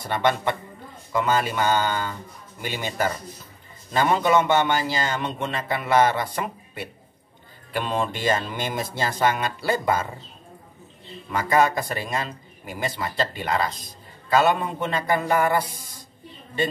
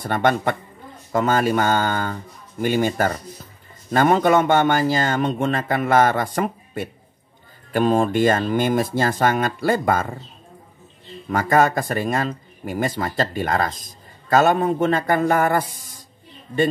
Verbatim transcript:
senapan empat koma lima milimeter. Namun kalau umpamanya menggunakan laras sempit, kemudian mimesnya sangat lebar, maka keseringan mimes macet di laras. Kalau menggunakan laras